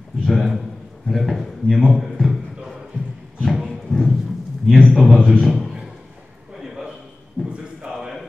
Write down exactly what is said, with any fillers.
że nie mogę reprezentować członków niesstowarzyszonych, ponieważ uzyskałem